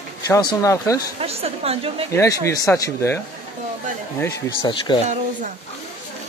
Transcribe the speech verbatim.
چند نرخش؟ هشتصد و پنجاه میگه. اینش ویرساچی بوده. بله. اینش ویرساچکا. در روزن.